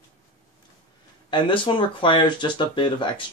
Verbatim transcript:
And this one requires just a bit of extra